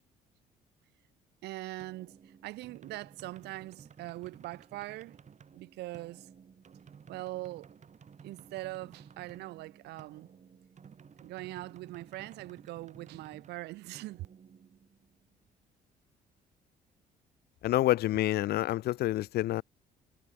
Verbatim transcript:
And I think that sometimes uh, would backfire because, well, instead of, I don't know, like um, going out with my friends, I would go with my parents. I know what you mean, and I, I'm totally understand